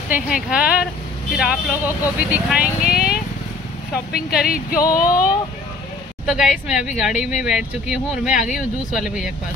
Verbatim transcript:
हैं घर, फिर आप लोगों को भी दिखाएंगे शॉपिंग करी जो। तो गाइस मैं अभी गाड़ी में बैठ चुकी हूँ और मैं आ गई हूँ जूस वाले भैया के पास।